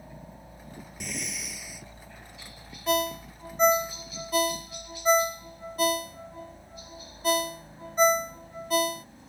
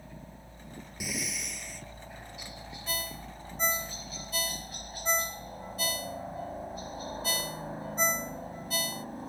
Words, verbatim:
(no speech)